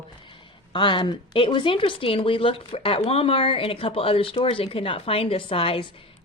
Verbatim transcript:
Um, it was interesting. We looked for, at Walmart and a couple other stores and could not find this size.